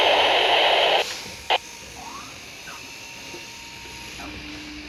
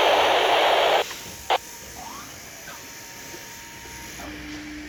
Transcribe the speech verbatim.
(no speech)